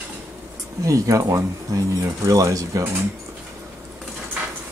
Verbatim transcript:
Yeah, you got one. I mean, you realize you've got one.